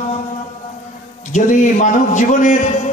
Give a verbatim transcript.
যদি মানব জীবনের